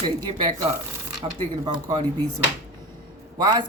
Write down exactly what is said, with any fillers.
Okay, get back up. I'm thinking about Cardi B. So why is